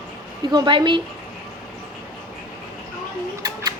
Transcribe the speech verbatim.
You gonna bite me?